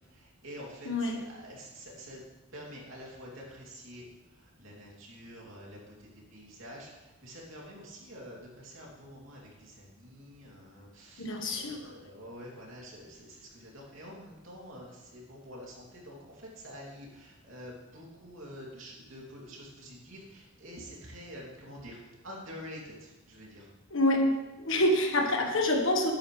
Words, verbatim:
Et en fait, Ouais. euh, ça, ça permet à la fois d'apprécier la nature, euh, la beauté des paysages, mais ça permet aussi euh, de passer un bon moment avec des amis. Bien euh, sûr. euh, ouais, ouais, voilà, je- c'est c'est ce que j'adore. Et en même temps, euh, c'est bon pour la santé. Donc en fait, ça allie euh, beaucoup euh, de, ch- de po- choses positives et c'est très, euh, comment dire, underrated, je vais dire. Ouais. Après, après, je pense